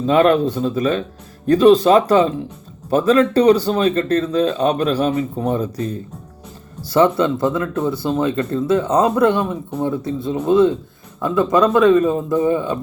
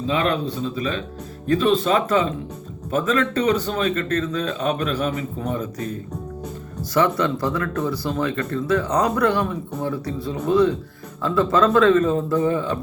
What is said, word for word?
ஆறாவது வசனத்தில், இதோ சாத்தான் பதினெட்டு வருஷமாய் கட்டியிருந்த ஆபிரகாமின் குமாரத்தி. சாத்தான் பதினெட்டு வருஷமாய் கட்டியிருந்த ஆபிரகாமின் குமாரத்தின்னு சொல்லும்போது அந்த பரம்பரையில் வந்தவ